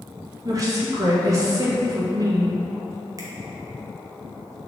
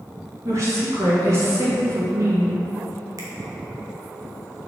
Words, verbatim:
Your secret is safe with me.